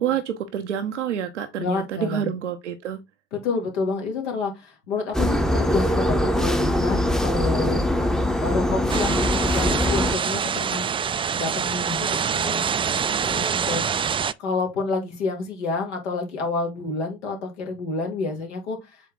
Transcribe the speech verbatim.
Wah, cukup terjangkau ya, Kak, Banget ternyata di banget. warung kopi itu. Betul betul banget, itu terla menurut aku sih itu udah sangat tepat karena, eee, warung kopi yang yang biasanya aku pernah dapetin kayak gitu. Kalaupun lagi siang-siang atau lagi awal bulan tuh atau akhir bulan biasanya aku